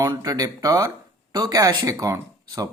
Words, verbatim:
Account debtor to cash account. So